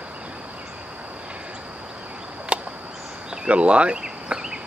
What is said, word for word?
Got a light?